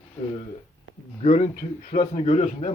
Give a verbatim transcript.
e, görüntü şurasını görüyorsun değil mi?